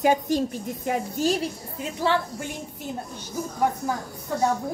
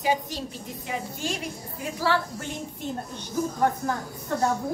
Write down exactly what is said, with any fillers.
пятьдесят семь пятьдесят девять. Светлана Валентина ждут вас на Садовой.